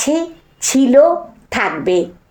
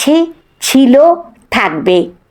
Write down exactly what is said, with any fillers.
আছে, ছিল, থাকবে।